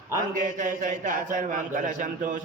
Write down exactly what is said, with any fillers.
अंगे च सहिता सर्वं कलशं तु